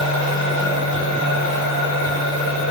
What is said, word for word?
(no speech)